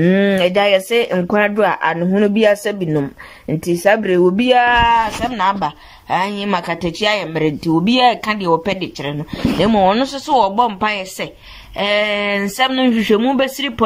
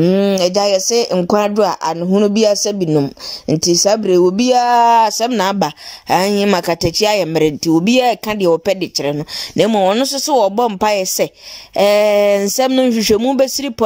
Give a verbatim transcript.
mm eja yese nkwado a anhono bi asa binom nti sabre obi a asem na aba anyi makatachi ayemre nti obi a ka de opede kire no na mo ono so so obo mpa yese eh nsem no hwehwemu besiri